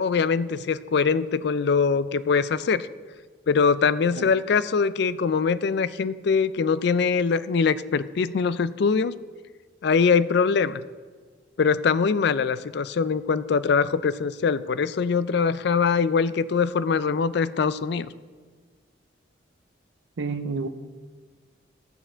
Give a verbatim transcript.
obviamente si es coherente con lo que puedes hacer. Pero también se da el caso de que como meten a gente que no tiene la- ni la expertise ni los estudios, ahí hay problemas. Pero está muy mala la situación en cuanto a trabajo presencial. Por eso yo trabajaba igual que tú de forma remota en Estados Unidos. Sí,